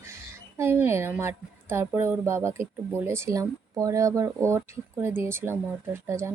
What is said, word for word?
আমি বলি না মাট তারপরে ওর বাবাকে একটু বলেছিলাম। পরে আবার ও ঠিক করে দিয়েছিল মোটরটা জানো